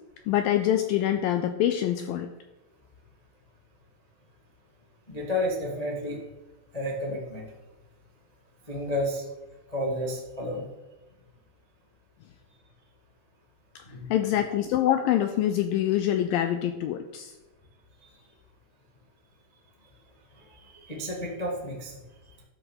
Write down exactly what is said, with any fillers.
but I just didn't have the patience for it. Guitar is definitely a commitment. Fingers, causes alone. Exactly. So, what kind of music do you usually gravitate towards? It's a bit of mix.